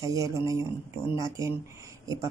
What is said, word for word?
sa yelo na yun. Doon natin ipapalagay.